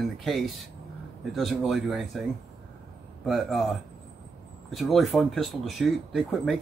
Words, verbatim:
in the case. It doesn't really do anything, but uh, it's a really fun pistol to shoot. They quit making